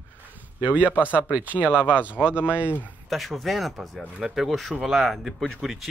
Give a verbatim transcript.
Eu ia passar pretinha, lavar as rodas, mas tá chovendo, rapaziada. Nós pegou chuva lá depois de Curitiba.